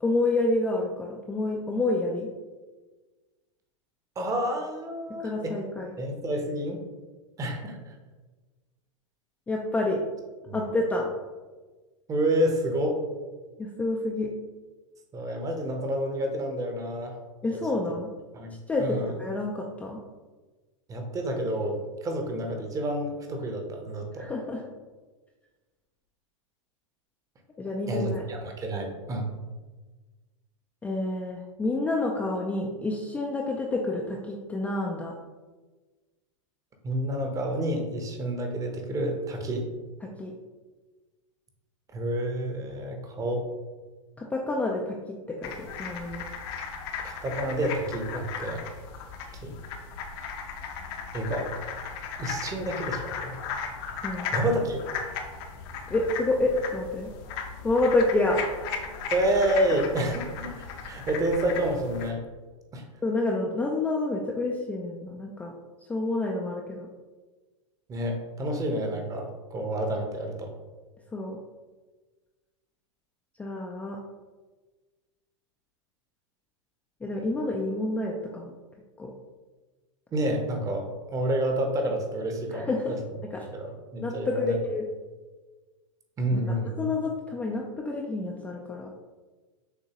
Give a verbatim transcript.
思いやりがあるから、思い、思いやりだからあ、え、最下位。天才すぎん？やっぱり、合ってた。うえー、すごっ。いや、すごすぎ。そう、いや、マジなぞなぞ苦手なんだよな。え、え、ちょっと、そうなん？ちっちゃい時とかうん。やらんかった？やってたけど、家族の中で一番不得意だった、ずっと。じゃあ2いや、ちょっと、問目。いや、負けない。うん。えー、みんなの顔に一瞬だけ出てくる滝ってなんだ？みんなの顔に一瞬だけ出てくる滝。滝。へえ、顔。カタカナで滝って書く、ちなみに。カタカナで滝。オッケー。なんか、一瞬だけでしょ。うん。まばたき。え、すごい、え、ちょっと待って。まばたきや。えーいえ、天才かもしれない。そう、なんか、なぞなぞめっちゃ嬉しいねんな。なんか、しょうもないのもあるけど。ね、楽しいね、なんか、こう、改めてやると。そう。じゃあ、え、でも今のいい問題やったかも、結構。ねえ、なんか、俺が当たったからちょっと嬉しいかも。嬉しいなんか、けど、めっ納ちゃいい得でき問題だった。る。うんなんか、なぞうん。なぞってたまに納得できひんやつあるから。